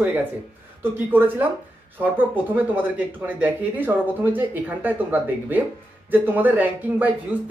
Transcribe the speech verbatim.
হয়ে গেছে। তো কি করেছিলাম, সর্বপ্রথমে তোমাদেরকে একটুখানি দেখিয়ে দিই। সর্বপ্রথমে যে এখানটায় তোমরা দেখবে যে তোমাদের র্যাঙ্কিং বাই ভিউজ